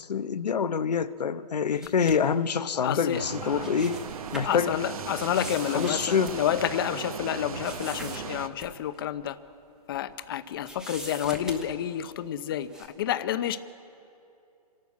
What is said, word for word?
دي أولويات. طيب هي هي أهم شخص عندك، اصل بس أنت برضه إيه محتاج اصلا لا اصلا اقول لك لما لو تخلص مثلا لو قالت لك لا مش هقفل، لا لو مش هقفل عشان مش يعني مش هقفل والكلام ده، فاكيد هتفكر ازاي؟ يعني هو هيجي لي هيجي يخطبني ازاي؟ فاكيد لازم يش...